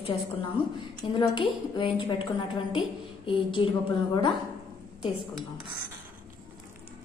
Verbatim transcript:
చేసుకున్నాము. ఇందులోకి వేయించి పెట్టుకున్నటువంటి ఈ జీడిపప్పులను కూడా తీసుకుందాం.